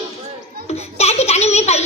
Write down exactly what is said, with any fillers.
त्या ठिकाणी मी पाहिले